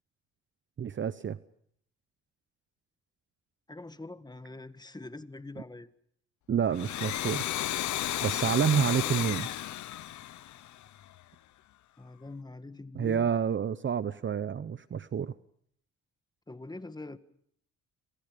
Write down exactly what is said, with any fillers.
دي في آسيا. حاجة مشهورة؟ آه، الاسم ده جديد عليا. لا مش مشهور، بس علمها عليه تنين. علامها عليه هي تنين. صعبة شوية، مش مشهورة. طب وليه لا زالت؟